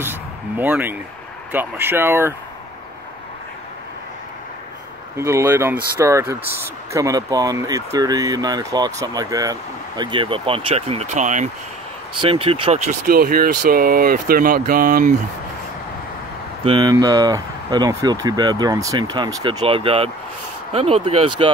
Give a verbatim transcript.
Morning, got my shower. A little late on the start. It's coming up on eight thirty, nine o'clock, something like that. I gave up on checking the time. Same two trucks are still here, so if they're not gone, then uh, I don't feel too bad. They're on the same time schedule I've got. I know what the guys got.